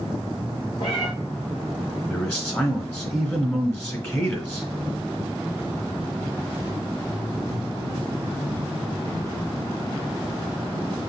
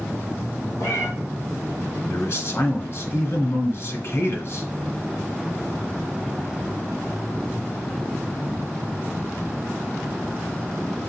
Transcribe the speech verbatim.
There is silence even among the cicadas.